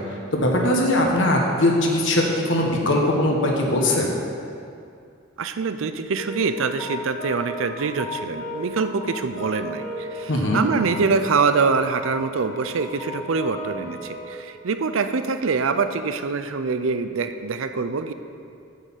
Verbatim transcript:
তো ব্যাপারটা হচ্ছে যে আপনার আত্মীয় চিকিৎসক কি কোনো বিকল্প কোনো উপায় কি বলছে? আসলে দুই চিকিৎসকই তাদের সিদ্ধান্তে অনেকটা দৃঢ় ছিলেন, বিকল্প কিছু বলেন নাই। হু, হু। আমরা নিজেরা খাওয়া দাওয়া আর হাঁটার মতো অভ্যাসে কিছুটা পরিবর্তন এনেছি। রিপোর্ট একই থাকলে আবার চিকিৎসকের সঙ্গে গিয়ে দেখ- দেখা করব।